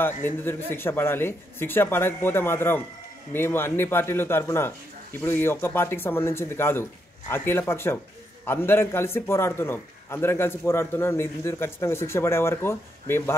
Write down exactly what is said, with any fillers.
నిందితుడికి శిక్ష పడాలి. శిక్ష పడకపోతే మాత్రం మేము అన్ని పార్టీల తరపున, ఇప్పుడు ఈ ఒక్క పార్టీకి సంబంధించింది కాదు, అఖిల పక్షం అందరం కలిసి పోరాడుతున్నాం అందరం కలిసి పోరాడుతున్నాం నిందితుడు ఖచ్చితంగా శిక్ష పడే వరకు మేము